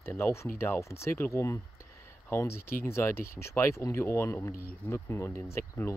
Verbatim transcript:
Dann laufen die da auf dem Zirkel rum, hauen sich gegenseitig den Schweif um die Ohren, um die Mücken und Insekten